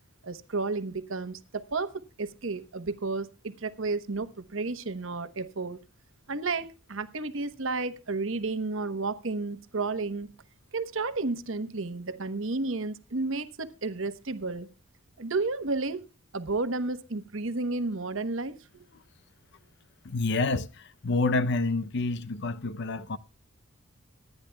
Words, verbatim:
Uh, scrolling becomes the perfect escape uh, because it requires no preparation or effort. Unlike activities like reading or walking, scrolling can start instantly. The convenience makes it irresistible. Do you believe a boredom is increasing in modern life? Yes, boredom has increased because people are